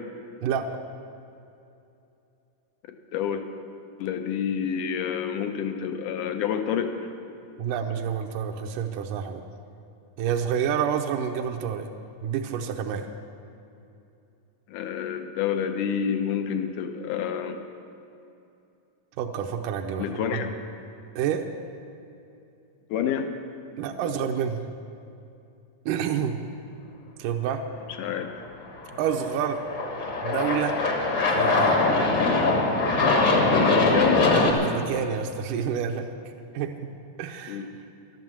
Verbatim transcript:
لا. الدولة دي آه، ممكن تبقى جبل طارق. لا مش جبل طارق، خسرت يا صاحبي. هي صغيرة وأصغر من جبل طارق. اديك فرصة كمان. آه، الدولة دي ممكن تبقى فكر فكر هتجيبها. ليتوانيا. ايه؟ ليتوانيا. لا أصغر منها. شوف بقى. مش عارف. أصغر دولة في العالم. أفريقيا يا أسطى، خلي بالك.